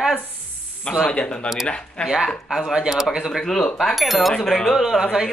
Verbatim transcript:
Yes. Langsung aja tontonin dah. Ya, langsung aja, nggak pakai subrek dulu. Pakai dong subrek dulu, langsung aja.